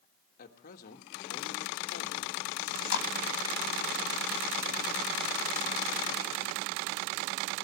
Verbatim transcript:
At present,